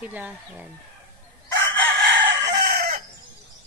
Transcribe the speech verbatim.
Sila, yan.